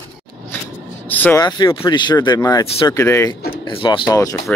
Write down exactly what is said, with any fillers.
So I feel pretty sure that my Circuit A has lost all its refrigerant.